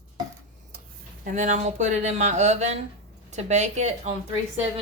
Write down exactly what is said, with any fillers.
And then I'm going to put it in my oven to bake it on three seventy.